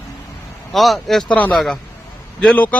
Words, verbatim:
ਆ ਇਸ ਤਰ੍ਹਾਂ ਦਾ ਹੈਗਾ। ਜੇ ਲੋਕਾਂ